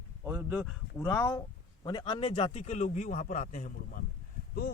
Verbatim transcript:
और उरांव माने अन्य जाति के लोग भी वहाँ पर आते हैं मुड़मा में। तो